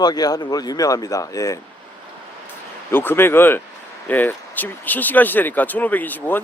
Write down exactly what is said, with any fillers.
하게 하는 걸로 유명합니다. 예. 요 금액을 예, 지금 실시간 시세니까 천오백이십오 원